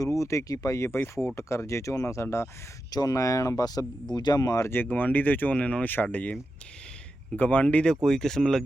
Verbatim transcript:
ਸ਼ੁਰੂ ਤੇ ਕੀ ਪਾਈਏ ਬਾਈ, ਫੋਟ ਕਰ ਜੇ ਝੋਨਾ ਸਾਡਾ, ਝੋਨਾ ਐਨ ਬਸ ਬੂਝਾ ਮਾਰ ਜੇ, ਗਵਾਂਢੀ ਦੇ ਝੋਨੇ ਨਾਲੋਂ ਛੱਡ ਜੇ। ਗਵਾਂਢੀ ਦੇ ਕੋਈ ਕਿਸਮ ਲੱਗੀ